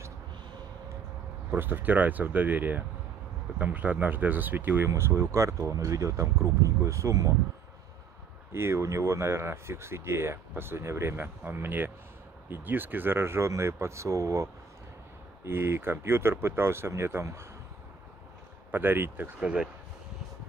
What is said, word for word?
просто втирается в доверие. Потому что однажды я засветил ему свою карту, он увидел там крупненькую сумму. И у него, наверное, фикс-идея в последнее время. Он мне и диски зараженные подсовывал, и компьютер пытался мне там подарить, так сказать.